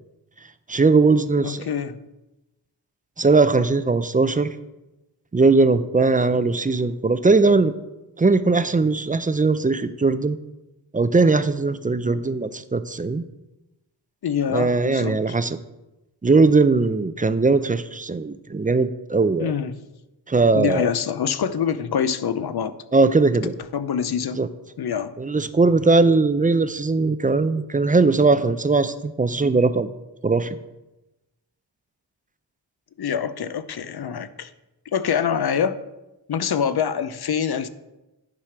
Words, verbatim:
شيكاغو بولز نفسه اوكي سبعة وخمسين خمستاشر. جوردن وبان عملوا سيزون خرافي، تاني ده ممكن يكون احسن احسن سيزون في تاريخ جوردن، او تاني احسن سيزون في تاريخ جوردن بعد ستة وتسعين. يا آه يعني صح. على حسب. جوردن كان جامد فشخ في السنه دي، كان جامد قوي يعني. ف دي حقيقة الصراحة، وسكوت بيبي كان كويس برضه مع بعض، اه كده كده كابو لذيذة. بالظبط. يا السكور بتاع الريجلر سيزون كمان كان حلو، سبعة وستين خمستاشر، ده رقم خرافي. يا اوكي اوكي انا معاك. اوكي انا معايا. المركز الرابع ألفين